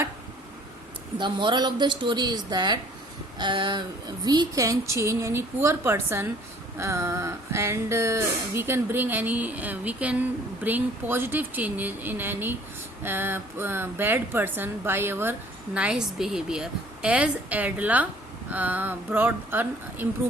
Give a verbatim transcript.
The moral of the story is that uh, we can change any poor person uh, and uh, we can bring any uh, we can bring positive changes in any uh, uh, bad person by our nice behavior, as Adla uh, brought an improvement.